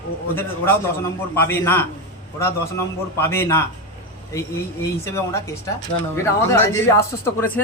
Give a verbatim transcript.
ওদের ওরাও দশ নম্বর পাবে না, ওরা দশ নম্বর পাবে না, এই এই হিসেবে আমরা কেসটা আমাদের আইনজীবী আশ্বস্ত করেছে।